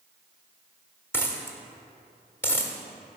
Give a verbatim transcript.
(no speech)